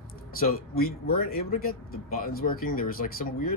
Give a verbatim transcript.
So we weren't able to get the buttons working. There was like some weird